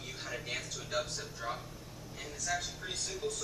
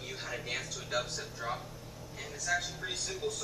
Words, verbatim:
you how to dance to a dubstep drop, and it's actually pretty simple. So